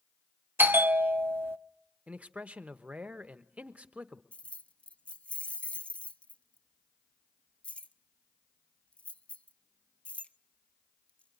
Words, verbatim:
An expression of rare and inexplicable.